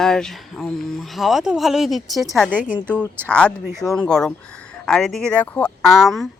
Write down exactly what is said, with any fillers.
আর হাওয়া তো ভালোই দিচ্ছে ছাদে, কিন্তু ছাদ ভীষণ গরম। আর এদিকে দেখো আম